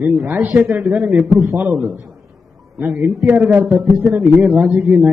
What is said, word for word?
నేను రాజశేఖర రెడ్డి గారిని నేను ఎప్పుడు ఫాలో అవ్వలేదు. నాకు ఎన్టీఆర్ గారు తప్పిస్తే నేను ఏ రాజకీయ